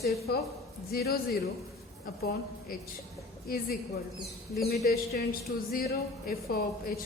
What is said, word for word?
F of zero zero upon h is equal to limit h tends to zero, f of h